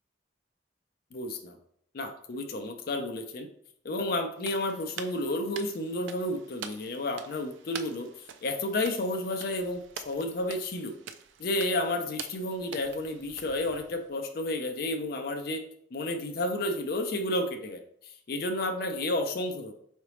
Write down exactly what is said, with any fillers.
বুঝলাম। না, খুবই চমৎকার বলেছেন এবং আপনি আমার প্রশ্নগুলোর খুবই সুন্দরভাবে উত্তর দিলেন এবং আপনার উত্তরগুলো এতটাই সহজ ভাষায় এবং সহজভাবে ছিল যে আমার দৃষ্টিভঙ্গিটা এখন এই বিষয়ে অনেকটা স্পষ্ট হয়ে গেছে এবং আমার যে মনে দ্বিধাগুলো ছিল সেগুলোও কেটে গেছে। এজন্য আপনাকে অসংখ্য ধন্যবাদ।